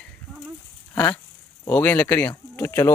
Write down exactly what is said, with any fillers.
हाँ हो गई लकड़ियाँ तो चलो